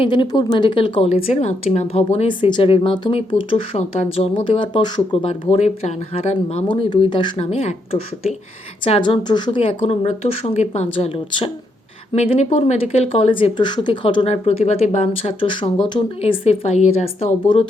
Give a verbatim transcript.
Medinipur medical কলেজের মাতৃমা ভবনে সিজারের মাধ্যমে পুত্র সন্তান জন্ম দেওয়ার পর শুক্রবার ভোরে প্রাণ হারান মামনি রুইদাস নামে এক প্রসূতি। চারজন প্রসূতি এখনও মৃত্যুর সঙ্গে পাঞ্জা লড়ছেন। মেদিনীপুর মেডিকেল কলেজে প্রসূতি ঘটনার প্রতিবাদে বাম ছাত্র সংগঠন এস এফ আই এর রাস্তা অবরোধ